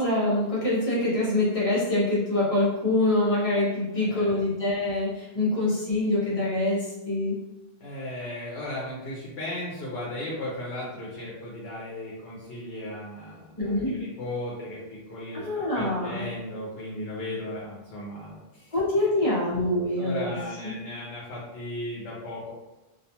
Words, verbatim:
Qualche lezione che trasmetteresti anche tu a qualcuno, magari più piccolo di Eh. te, un consiglio che daresti? Ehm, ora mentre ci penso, guarda, io poi fra l'altro cerco di dare dei consigli a a mio Mh-mh. nipote che è piccolino, sta Ah! crescendo, quindi lo vedo ora, insomma Quanti anni ha lui ora adesso? ne ne ha ne ha fatti da poco.